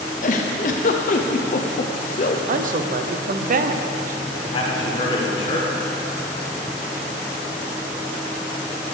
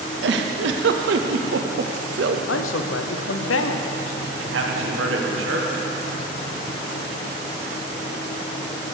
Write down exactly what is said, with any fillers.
Phil, I'm so glad you come back. Have to convert it to church.